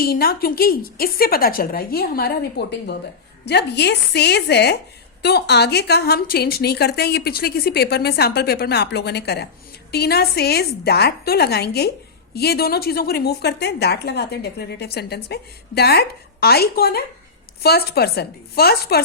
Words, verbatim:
ना, क्योंकि इससे पता चल रहा है ये हमारा रिपोर्टिंग वर्ब है। जब ये सेज है तो आगे का हम चेंज नहीं करते हैं। ये पिछले किसी पेपर में, सैंपल पेपर में आप लोगों ने करा। टीना सेज दैट तो लगाएंगे, ये दोनों चीजों को रिमूव करते हैं, दैट लगाते हैं डिक्लेरेटिव सेंटेंस में। दैट आई कौन है? First person, first person